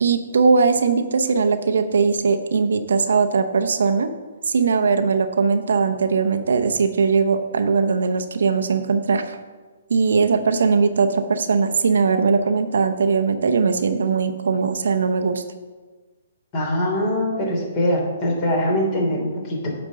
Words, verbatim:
Y tú a esa invitación a la que yo te hice, invitas a otra persona sin habérmelo comentado anteriormente. Es decir, yo llego al lugar donde nos queríamos encontrar y esa persona invita a otra persona sin habérmelo comentado anteriormente. Yo me siento muy incómodo, o sea, no me gusta. Ah, pero espera, pero espera, déjame entender un poquito.